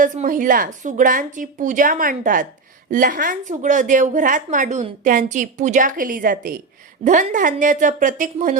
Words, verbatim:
महिला सुगडांची पूजा मांडतात. लहान सुगडं देवघरात मांडून त्यांची पूजा केली जाते. धनधान्याचं प्रतीक म्हणून